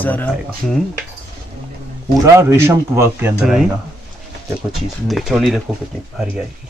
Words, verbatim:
पूरा रेशम वर्क के अंदर आएगा। देखो चीज, ट्रॉली देखो कितनी भारी आएगी।